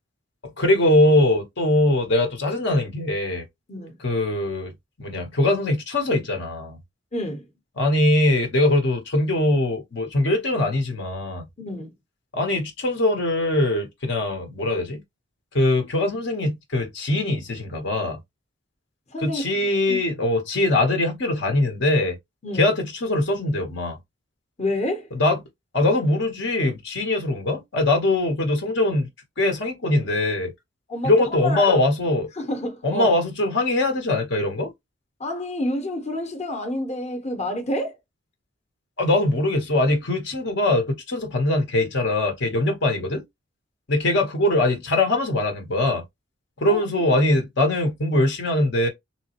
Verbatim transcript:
어, 그리고 또 내가 또 짜증나는 게 응, 그 뭐냐 교감 선생님 추천서 있잖아. 응, 아니 내가 그래도 전교 뭐 전교 일 등은 아니지만 응, 아니 추천서를 그냥 뭐라 해야 되지? 그 교감 선생님 그 지인이 있으신가 봐. 그 선생님 지인? 지인 어 지인 아들이 학교를 다니는데 응. 걔한테 추천서를 써준대 엄마. 왜? 나 아 나도 모르지 지인이어서 그런가? 아 나도 그래도 성적은 꽤 상위권인데 이런 엄마한테 것도 엄마가 화날, 와서 엄마 어. 와서 좀 항의해야 되지 않을까 이런 거? 아니, 요즘 그런 시대가 아닌데, 그게 말이 돼? 아 나도 모르겠어. 아니 그 친구가 그 추천서 받는다는 걔 있잖아. 걔 옆옆반이거든. 근데 걔가 그거를 아니 자랑하면서 말하는 거야. 그러면서 그럼, 아니 나는 공부 열심히 하는데